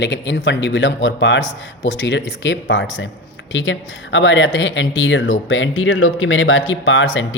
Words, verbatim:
लेकिन इनफंडिबुलम और parse posterior इसके पार्ट्स हैं। ठीक है, अब आ जाते हैं एंटीरियर लोब पे। एंटीरियर लोब की मैंने बात की, पार्स एंटीरियर